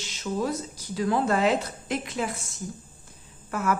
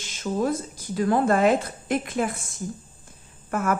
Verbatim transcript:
choses qui demandent à être éclaircies par rapport